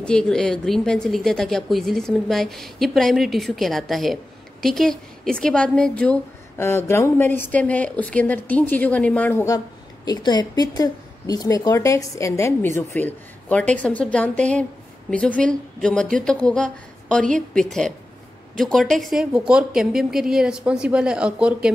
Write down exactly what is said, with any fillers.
नीचे green pen से लिख दिया ताकि आपको इजीली समझ में आए। ये प्राइमरी टिश्यू कहलाता है, ठीक है। इसके बाद में जो ग्राउंड मेरिस्टेम है उसके अंदर तीन चीजों का निर्माण होगा। एक तो है पित्त, बीच में cortex and then mesophyll. Cortex हम सब जानते हैं, मेसोफिल जो मध्योतक होगा और ये पित्त है। जो कॉर्टेक्स है वो कोर कैम्बियम के लिए रेस्पॉन्सिबल है और कोर